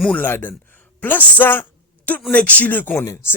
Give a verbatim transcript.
moun la donne. Place ça, tout nèg Chili connaît.